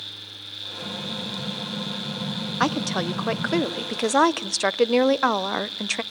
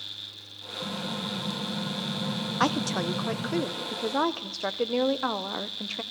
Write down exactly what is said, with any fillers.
I can tell you quite clearly, because I constructed nearly all our and tra-